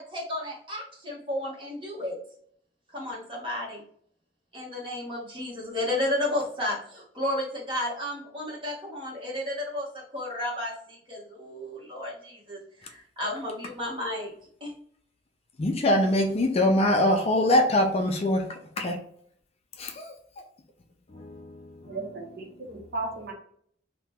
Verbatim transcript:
take on an action form and do it. Come on, somebody. In the name of Jesus. Glory to God. Um, woman of God, come on. Because, oh, Lord Jesus. I'm going to mute my mic. You trying to make me throw my uh, whole laptop on the floor. Okay.